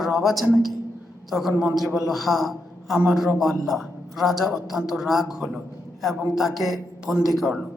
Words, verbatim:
রব আছে নাকি? তখন মন্ত্রী বলল, হ্যাঁ, আমার রব আল্লাহ। রাজা অত্যন্ত রাগ হলো এবং তাকে বন্দি করলো।